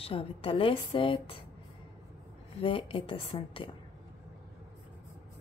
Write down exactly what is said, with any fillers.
עכשיו את הלסת ואת הסנטר.